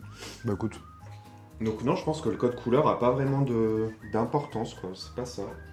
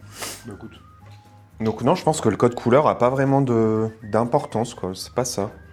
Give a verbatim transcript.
Bah écoute. Donc non, je pense que le code couleur a pas vraiment de d'importance, quoi. C'est pas ça.